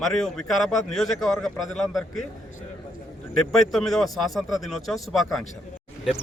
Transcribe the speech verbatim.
మరియు వికారాబాద్ నియోజకవర్గ ప్రజలందరికీ డెబ్బై తొమ్మిదవ స్వాతంత్ర దినోత్సవ శుభాకాంక్షలు.